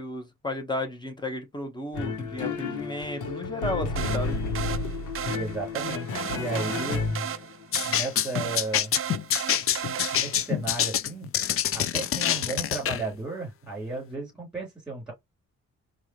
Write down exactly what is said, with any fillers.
qualidade de entrega de produto, de atendimento, no geral, assim, sabe? Exatamente. E aí, nessa, nesse cenário, assim, até quem é um bom trabalhador, aí às vezes compensa ser um, tra-